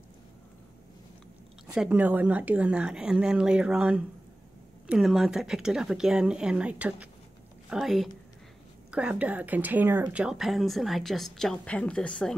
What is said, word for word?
said, no, I'm not doing that. And then later on in the month, I picked it up again, and I took, I grabbed a container of gel pens, and I just gel penned this thing.